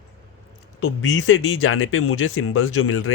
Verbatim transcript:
तो बी से डी जाने पे मुझे सिंबल्स जो मिल रहे हैं